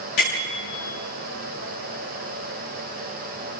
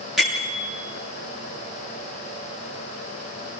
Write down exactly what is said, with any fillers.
(no speech)